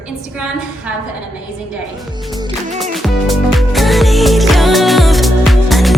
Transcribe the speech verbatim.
Instagram. Have an amazing day.